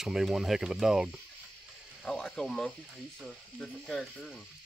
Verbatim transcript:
It's gonna be one heck of a dog. I like old Monkey. He's a different character. And